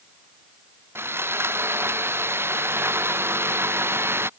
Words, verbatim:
(no speech)